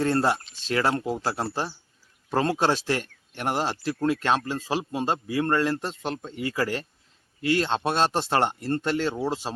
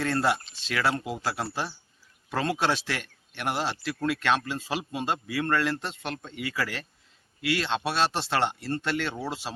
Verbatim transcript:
ರಿಂದ ಸೇಡಂಗೆ ಹೋಗ್ತಕ್ಕಂಥ ಪ್ರಮುಖ ರಸ್ತೆ ಏನದ ಹತ್ತಿಕುಣಿ ಕ್ಯಾಂಪ್ಲಿಂದ ಸ್ವಲ್ಪ ಮುಂದೆ ಭೀಮನಹಳ್ಳಿಂದ ಸ್ವಲ್ಪ ಈ ಕಡೆ ಈ ಅಪಘಾತ ಸ್ಥಳ ಇಂಥಲ್ಲಿ ರೋಡ್ ಸಮ